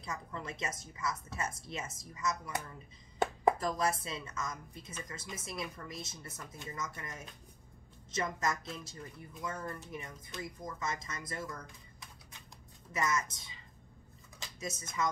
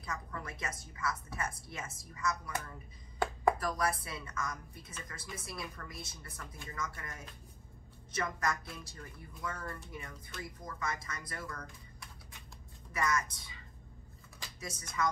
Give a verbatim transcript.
Capricorn, like, yes, you passed the test. Yes, you have learned the lesson, um, because if there's missing information to something, you're not going to jump back into it. You've learned, you know, three, four, five times over that this is how